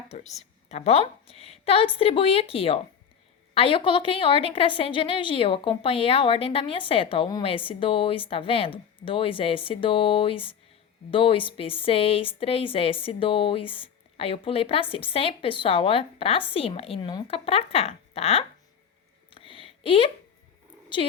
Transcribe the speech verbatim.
quatorze, tá bom? Então, eu distribuí aqui, ó. Aí, eu coloquei em ordem crescente de energia, eu acompanhei a ordem da minha seta, ó. um S dois, tá vendo? dois S dois, dois P seis, três S dois. Aí, eu pulei pra cima. Sempre, pessoal, ó, pra cima e nunca pra cá, tá? E